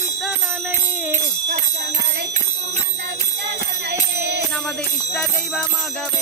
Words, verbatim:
நமது இஷ்ட தெய்வமாகவே